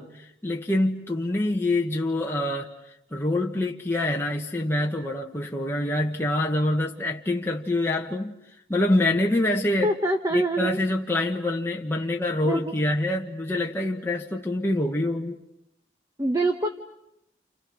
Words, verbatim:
लेकिन तुमने ये जो रोल प्ले किया है ना, इससे मैं तो बड़ा खुश हो गया हूँ यार। क्या जबरदस्त एक्टिंग करती हो यार तुम। मतलब मैंने भी वैसे एक तरह से जो क्लाइंट बनने बनने का रोल किया है, मुझे लगता है इम्प्रेस तो तुम भी हो गई होगी। बिल्कुल।